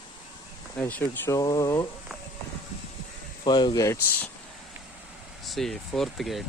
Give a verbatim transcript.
I should show five gates. See, fourth gate.